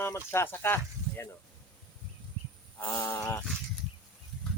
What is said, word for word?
magsasaka. Ayan o. Ah...